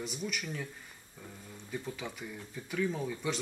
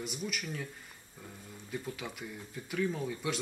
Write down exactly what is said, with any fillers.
Озвучені, депутати підтримали. Перш